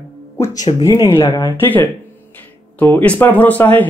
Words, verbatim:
कुछ भी नहीं लगा है, ठीक है। तो इस पर भरोसा है,